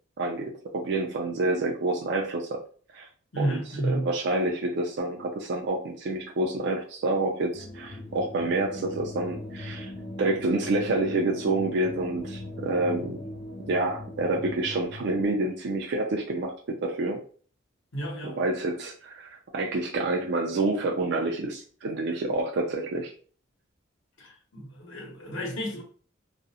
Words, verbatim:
angeht, auf jeden Fall 'n sehr, sehr großen Einfluss hat. Mhm, Und, äh, mhm. wahrscheinlich wird das dann hat es dann auch 'n ziemlich großen Einfluss darauf jetzt auch beim März, dass das dann direkt ins Lächerliche gezogen wird und, ähm, ja, er da wirklich schon von den Medien ziemlich fertiggemacht wird dafür. Ja, ja. Wobei es jetzt eigentlich gar nicht mal so verwunderlich ist, finde ich auch tatsächlich. W äh, weiß nicht